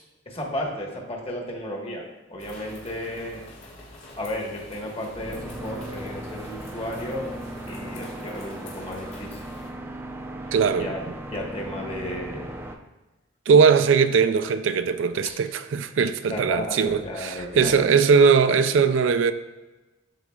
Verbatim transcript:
Esa parte, esa parte de la tecnología. Obviamente, a ver, yo estoy en la parte de soporte de usuario y eso ya es un poco más difícil. Claro. Ya, ya tema de... Tú vas a seguir teniendo gente que te proteste por el falta el Claro, archivo. claro, Eso, claro. eso no, eso no lo veo